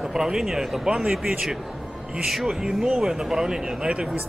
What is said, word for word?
Направление – это банные печи. Еще и новое направление на этой выставке.